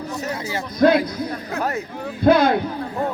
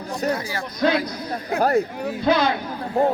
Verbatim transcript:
six, five, four,